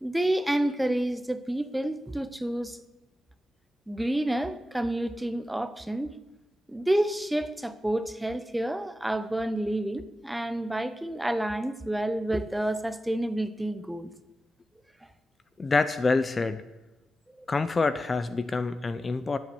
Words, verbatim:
They encourage the people to choose greener commuting options. This shift supports healthier urban living and biking aligns well with the sustainability goals. That's well said. Comfort has become an important